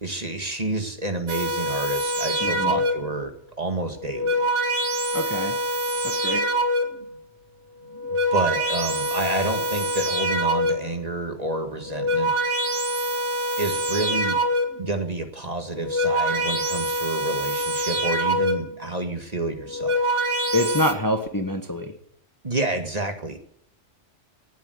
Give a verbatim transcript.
She she's an amazing artist. I still talk Mhm. to her almost daily. Okay, that's great. But, um, I I don't think that holding on to anger or resentment is really gonna be a positive side when it comes to a relationship or even how you feel yourself. It's not healthy mentally. Yeah, exactly.